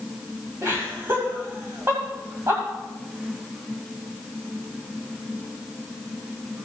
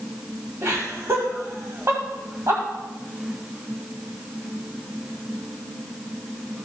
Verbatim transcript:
(no speech)